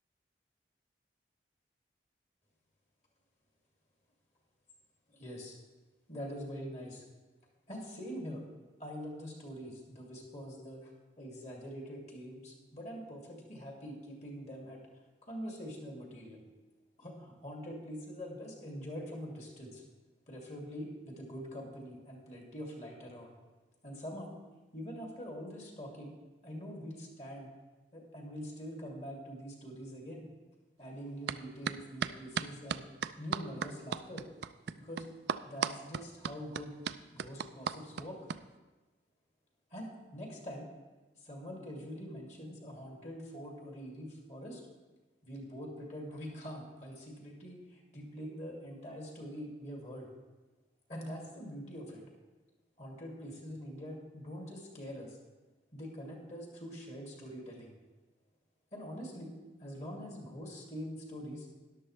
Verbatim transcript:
Yes, that is very nice. And same here. I love the stories, the whispers, the exaggerated claims, but I'm perfectly happy keeping them at conversational material. Haunted places are best enjoyed from a distance, preferably with a good company and plenty of light around. And somehow, even after all this talking, I know we'll stand and we'll still come back to these stories again, adding new details, new faces, and new nervous laughter. Because that's just how good ghost gossips work. And next time someone casually mentions a haunted fort or eerie forest, we'll both pretend to be calm while secretly replaying the entire story we have heard. And that's the beauty of it. Haunted places in India don't just scare us, they connect us through shared storytelling. And honestly, as long as ghosts stay in stories,